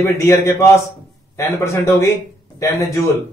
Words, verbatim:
D R के पास ten percent होगी ten joule.